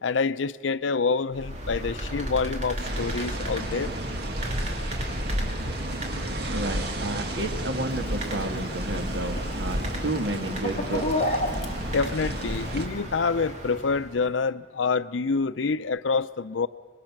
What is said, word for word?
and I just get uh, overwhelmed by the sheer volume of stories out there. Right. Uh, it's a wonderful problem to have, though. Uh, too many good books. Definitely. Do you have a preferred genre or do you read across the board?